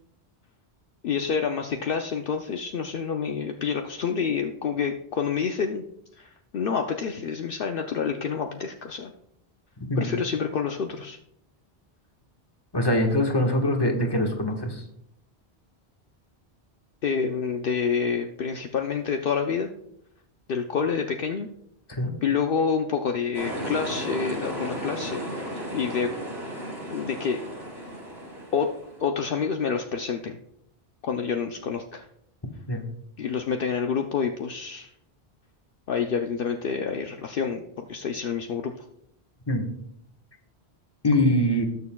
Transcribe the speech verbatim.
Y esa era más de clase, entonces, no sé, no me pillé la costumbre y como que cuando me dicen, no me apetece, me sale natural el que no me apetezca, o sea, prefiero Ujú. siempre con los otros. O sea, y entonces con nosotros, ¿de, de qué los conoces? Eh, de, principalmente de toda la vida, del cole de pequeño, Sí. y luego un poco de clase, de alguna clase, y de, de que o- otros amigos me los presenten cuando yo no los conozca. Bien. Y los meten en el grupo y pues ahí ya evidentemente hay relación porque estáis en el mismo grupo. Mm. Y